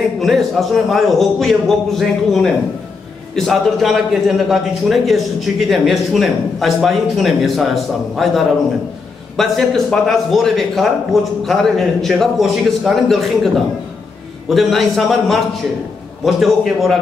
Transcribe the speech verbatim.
ունես, ասում եմ այո, հոգու եւ ոգու զենքը ունեմ։ Իսկ ադրջանակ եթե նկատի չունեք, ես չգիտեմ, ես չունեմ, այս բանին չունեմ ես Հայաստանում, հայտարարում եմ։ Բայց երբ կսպատած որևէ քար, ոչ քարը չեղավ, կոշիկս կանեմ գլխին կդամ։ Որտեղ նա ինձ համար մարդ չէ, ոչ թե հոգևոր